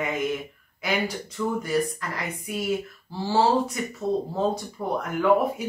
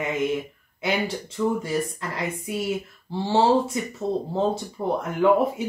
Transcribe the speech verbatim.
a end to this, and I see multiple, multiple, a lot of